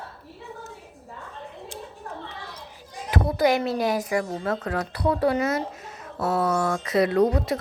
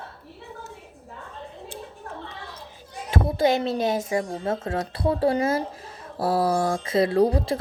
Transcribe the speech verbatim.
토드 에미넷을 보면 그런 토드는 어, 그 로봇가